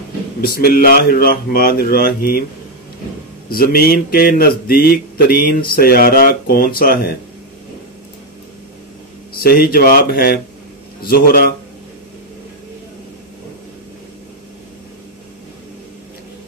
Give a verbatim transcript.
बिस्मिल्लाहिर्रहमानिर्रहीम। जमीन के नजदीक तरीन सयारा कौन सा है? सही जवाब है ज़ोहरा।